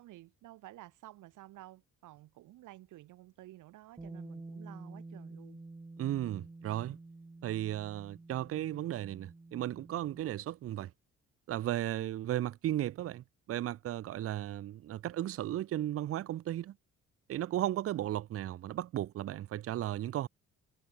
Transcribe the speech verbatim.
thì đâu phải là xong là xong đâu, còn cũng lan truyền trong công ty nữa đó, cho nên mình cũng lo quá trời luôn. Ừm, rồi. Thì, ờ, cho cái vấn đề này nè, thì mình cũng có một cái đề xuất như vầy, là về về mặt chuyên nghiệp á bạn, về mặt, ờ, gọi là, ờ, cách ứng xử ở trên văn hóa công ty đó, thì nó cũng hông có cái bộ luật nào mà nó bắt buộc là bạn phải trả lời những câu